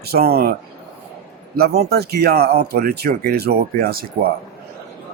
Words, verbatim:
Sans, euh, l'avantage qu'il y a entre les Turcs et les Européens, c'est quoi?